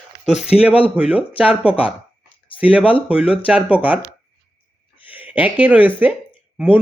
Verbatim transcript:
তো সিলেবাল হইল চার প্রকার, সিলেবাল হইল চার প্রকার। একে রয়েছে